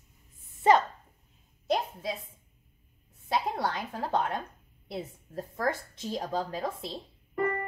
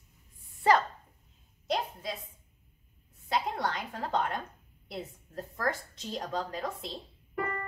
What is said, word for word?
So if this second line from the bottom is the first G above middle C,